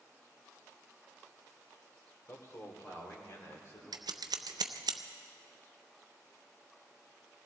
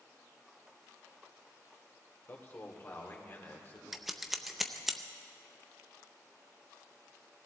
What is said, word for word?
Topsoil plowing and exodus.